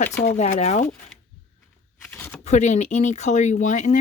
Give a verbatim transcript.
cuts all that out. Put in any color you want in there.